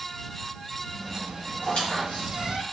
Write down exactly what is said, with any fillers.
(no speech)